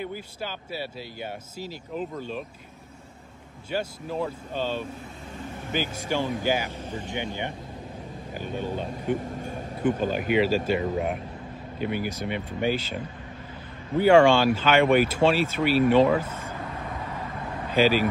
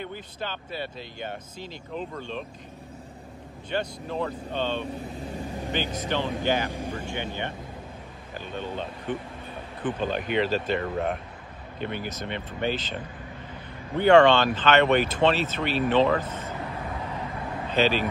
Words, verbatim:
We've stopped at a uh, scenic overlook just north of Big Stone Gap, Virginia. Got a little uh, cupola here that they're uh, giving you some information. We are on Highway twenty-three North, heading